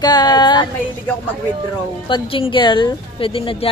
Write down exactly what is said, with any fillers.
Pagka... Mahilig ako mag-withdraw. Pag jingle, pwede na dyan.